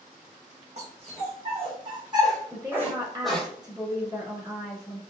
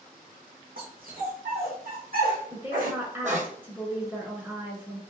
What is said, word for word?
But they were not apt to believe their own eyes when